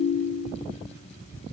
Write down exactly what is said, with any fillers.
(no speech)